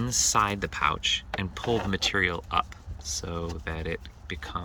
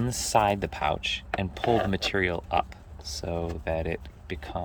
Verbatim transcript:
inside the pouch and pull the material up so that it becomes